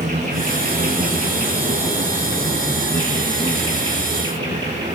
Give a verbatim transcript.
(no speech)